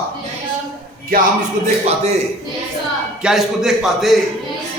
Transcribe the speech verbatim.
क्या हम इसको देख पाते? क्या इसको देख पाते?